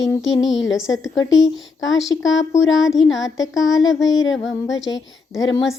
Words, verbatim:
किङ्किनीलसत्कटी काशिकापुराधिनाथ कालभैरवं भजे धर्म